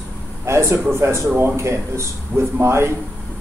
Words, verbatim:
as a professor on campus with my